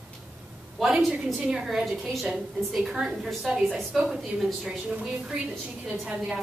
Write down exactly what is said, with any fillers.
Wanting to continue her education and stay current in her studies, I spoke with the administration and we agreed that she could attend the